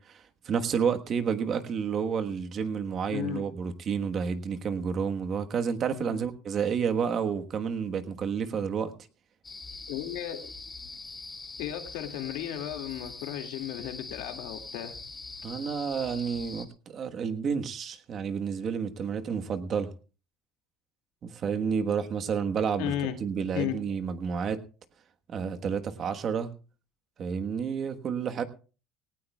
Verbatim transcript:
في نفس الوقت ايه بجيب اكل اللي هو الجيم المعين اللي هو مم. بروتين، وده هيديني كام جرام وده كذا. انت عارف الانظمه الغذائيه بقى، وكمان بقت مكلفه دلوقتي. ايه ايه اكتر تمرينة بقى لما تروح الجيم بتحب تلعبها وبتاع؟ انا يعني اكتر البنش، يعني بالنسبه لي من التمارين المفضله. فاهمني، بروح مثلا بلعب، الكابتن امم امم بيلعبني مجموعات، آه، تلاتة في عشرة. فاهمني كل حاجة.